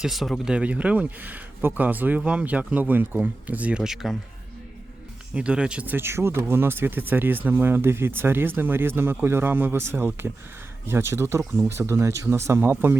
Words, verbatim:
сорок дев'ять гривень. Показую вам як новинку зірочка. І, до речі, це чудо, воно світиться різними, дивіться, різними різними кольорами веселки. Я чи доторкнувся до неї, чи вона сама поміняла.